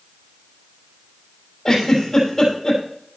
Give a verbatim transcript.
(no speech)